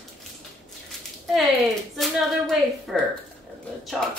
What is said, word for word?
Hey, it's another wafer. And the chocolate